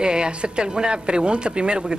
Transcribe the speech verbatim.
eh, hacerte alguna pregunta primero, porque